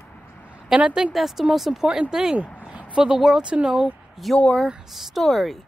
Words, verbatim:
And I think that's the most important thing, for the world to know your story.